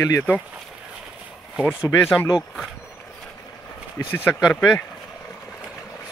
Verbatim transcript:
के लिए तो। और सुबह से हम लोग इसी चक्कर पे